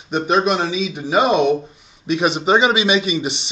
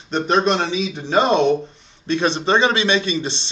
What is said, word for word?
that they're going to need to know, because if they're going to be making decisions